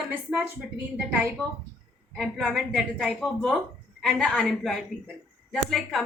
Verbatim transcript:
a mismatch between the type of employment, that is type of work, and the unemployed people. Just like